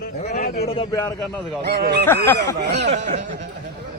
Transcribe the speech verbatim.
ਥੋੜਾ ਜਿਹਾ ਪਿਆਰ ਕਰਨਾ ਸਿਖਾ ਦਿਓ।